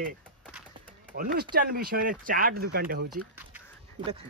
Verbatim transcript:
अनुष्ठान विषय चाट दुकान होची